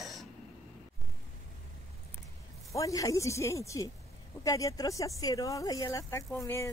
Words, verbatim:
Olha aí, gente. O Garia trouxe a cerola e ela tá comendo.